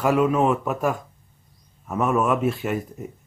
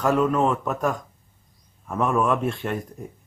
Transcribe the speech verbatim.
חלונות, פתח. אמר לו רבי יחיא,